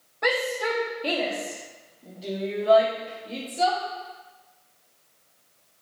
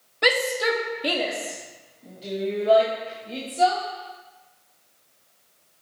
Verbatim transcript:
Mister Penis, do you like pizza?